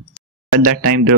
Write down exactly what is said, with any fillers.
At that time there